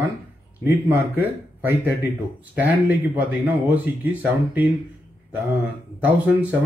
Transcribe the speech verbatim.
NEET mark five thirty two ஸ்டான்லிக்கு பார்த்தீங்கன்னா ஓசிக்கு seventeen thousand seven